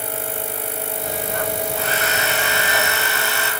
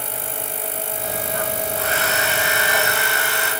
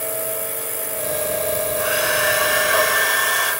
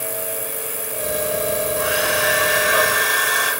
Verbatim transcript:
(no speech)